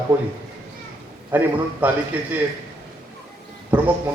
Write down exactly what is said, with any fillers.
दाखवली आणि म्हणून पालिकेचे प्रमुख